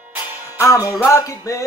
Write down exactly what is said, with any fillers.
I'm a rocket man.